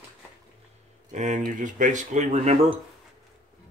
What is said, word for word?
And you just basically remember